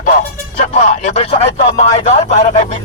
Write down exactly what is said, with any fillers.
Jackpot! Libre siya kayo mga idol para kay